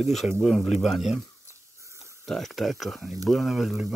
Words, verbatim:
Kiedyś jak byłem w Libanie, tak, tak kochani, byłem nawet w Libanie.